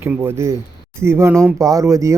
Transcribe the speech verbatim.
இருக்கும்போது சிவனும் பார்வதியும்